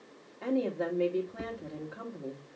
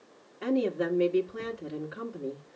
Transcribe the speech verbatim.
Any of them may be planted in company